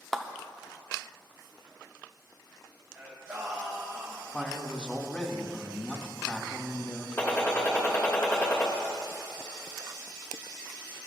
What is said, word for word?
Fire was already burning up, crackling there.